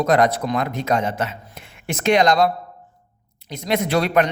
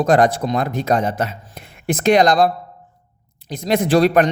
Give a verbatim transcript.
का राजकुमार भी कहा जाता है। इसके अलावा इसमें से जो भी पढ़ने